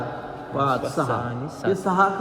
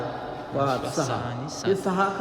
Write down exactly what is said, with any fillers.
Wa Saha. He Saha